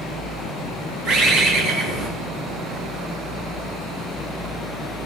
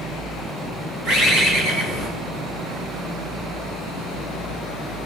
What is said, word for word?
(no speech)